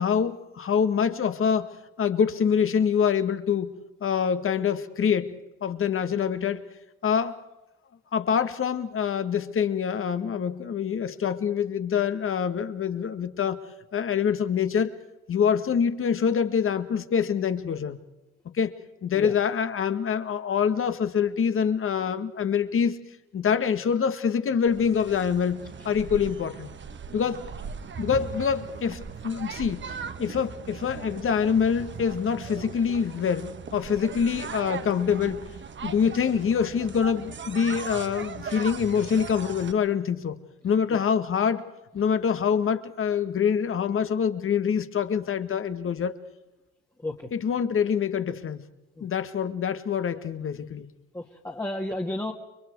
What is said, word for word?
how how much of a, a good simulation you are able to uh, kind of create of the natural habitat. uh, Apart from uh, this thing, uh, um, um, uh, talking with, with the uh, with, with the uh, elements of nature, you also need to ensure that there is ample space in the enclosure. Okay, there is Yeah. a, a, am- a- all the facilities and um, amenities that ensure the physical well-being of the animal are equally important, because because because if see, if a, if a, if the animal is not physically well or physically uh, comfortable, do you think he or she is gonna be uh, feeling emotionally comfortable? No, I don't think so. No matter how hard, no matter how much uh, green, how much of a greenery is stuck inside the enclosure, Okay. it won't really make a difference. That's what that's what I think basically. Oh, uh, uh, yeah, you know,